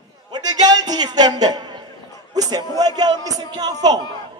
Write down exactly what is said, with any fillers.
What the girl thief them there? We say, boy, girl, missing can't found.